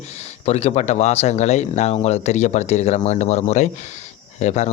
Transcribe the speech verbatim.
பொறிக்கப்பட்ட வாசகங்களை நான் உங்களுக்கு தெரியப்படுத்தியிருக்கிறேன் மீண்டும் ஒரு முறை பாருங்கள்.